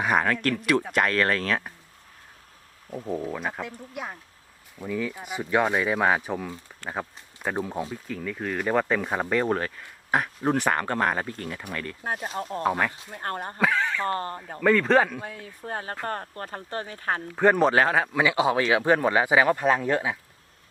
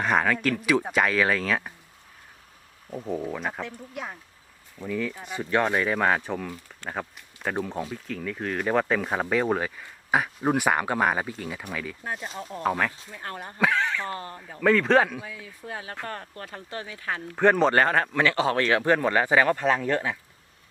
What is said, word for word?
อาหารกินจุใจอะไรเงี้ยโอ้โหนะครับเต็มทุกอย่างวันนี้สุดยอดเลยได้มาชมนะครับกระดุมของพี่กิ่งนี่คือเรียกว่าเต็มคาราเบลเลยอ่ะรุ่นสามก็มาแล้วพี่กิ่งทำไงดีน่าจะเอาออกเอาไหมไม่เอาแล้วค่ะพอเดี๋ยวไม่มีเพื่อนไม่มีเพื่อนแล้วก็ตัวทำต้นไม่ทันเพื่อนหมดแล้วนะมันยังออกไปอีกเพื่อนหมดแล้วแสดงว่าพลังเยอะนะ